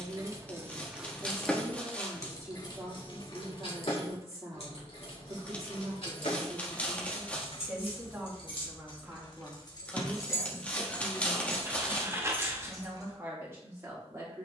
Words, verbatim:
Continue your eyes through the darkness and the direction of the sound, fixing nothing dense darkness around Park One. Funny sound, and Helmer Harbage himself led